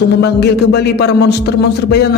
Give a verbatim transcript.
Tuh memanggil kembali para monster-monster bayangan.